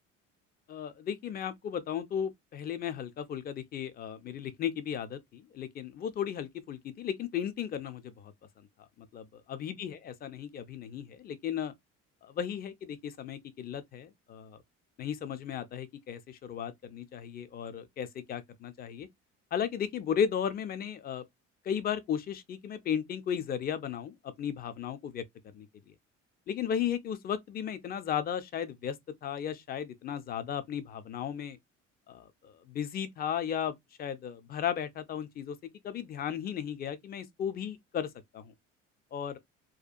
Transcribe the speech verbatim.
अ, देखिए मैं आपको बताऊँ तो पहले मैं हल्का-फुल्का देखिए अ, मेरी लिखने की भी आदत थी, लेकिन वो थोड़ी हल्की-फुल्की थी, लेकिन पेंटिंग करना मुझे बहुत पसंद था। मतलब अभी भी है, ऐसा नहीं कि अभी नहीं है, लेकिन अ, वही है कि देखिए समय की किल्लत है। अ, नहीं समझ में आता है कि कैसे शुरुआत करनी चाहिए और कैसे क्या करना चाहिए। हालाँकि देखिए बुरे दौर में मैंने अ, कई बार कोशिश की कि मैं पेंटिंग को एक ज़रिया बनाऊँ अपनी भावनाओं को व्यक्त करने के लिए। लेकिन वही है कि उस वक़्त भी मैं इतना ज़्यादा शायद व्यस्त था या शायद इतना ज़्यादा अपनी भावनाओं में अ, ब बिज़ी था या शायद भरा बैठा था उन चीज़ों से कि कभी ध्यान ही नहीं गया कि मैं इसको भी कर सकता हूँ। और